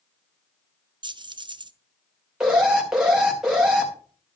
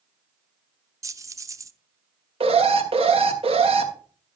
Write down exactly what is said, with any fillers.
(no speech)